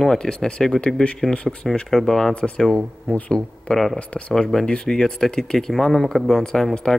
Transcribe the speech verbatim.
Nuotys, nes jeigu tik biškį nusuksim iškart balansas jau mūsų prarastas. O aš bandysiu jį atstatyti kiek įmanoma, kad balansavimus tą